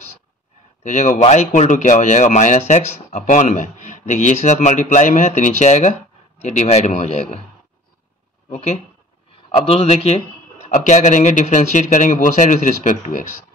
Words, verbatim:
तो हो जाएगा y इक्वल टू क्या हो जाएगा माइनस एक्स अपॉन में, देखिए इसके साथ मल्टीप्लाई में है तो नीचे आएगा, ये डिवाइड में हो जाएगा। ओके, अब दोस्तों देखिए अब क्या करेंगे, डिफरेंशिएट करेंगे both side with respect to x.